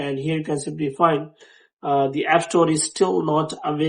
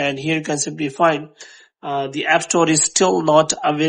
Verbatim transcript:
and here you can simply find uh, the App Store is still not available.